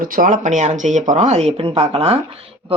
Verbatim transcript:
சோள பணியாரம் செய்ய போகிறோம். அது எப்படின்னு பார்க்கலாம். இப்போ